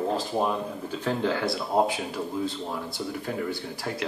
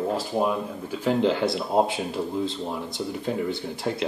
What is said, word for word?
lost one, and the defender has an option to lose one, and so the defender is going to take that.